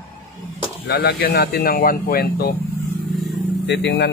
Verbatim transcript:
Lalagyan natin ng one point two. Titingnan